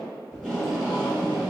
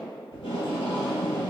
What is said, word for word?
(no speech)